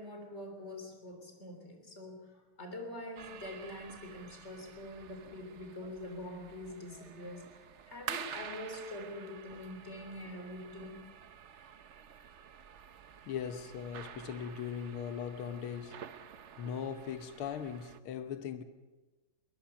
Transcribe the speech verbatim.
remote work was work smoothly. So otherwise, deadlines become stressful the, because the boundaries disappears. Have you ever struggled with maintaining a routine? Yes, uh, especially during uh, lockdown days. No fixed timings. Everything